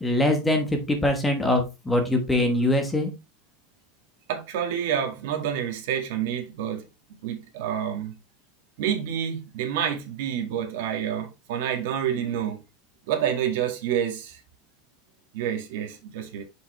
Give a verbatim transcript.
less than fifty percent of what you pay in U S A? Actually, I've not done a research on it, but with um maybe they might be, but I uh, for now I don't really know. What I know is just U S, U S, yes, just U S.